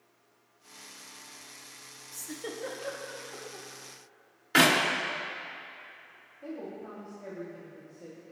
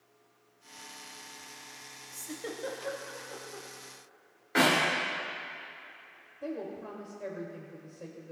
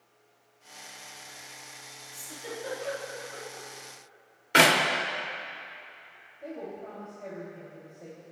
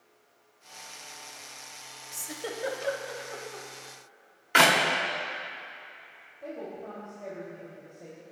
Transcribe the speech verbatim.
They will promise everything for the sake of